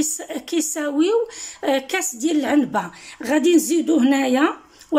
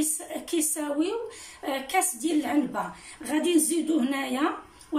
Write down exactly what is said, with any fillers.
كيساويو كاس ديال العنبه. غادي نزيدو هنايا